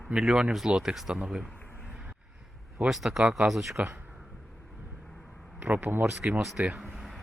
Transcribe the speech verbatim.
мільйонів злотих становив. Ось така казочка про поморські мости.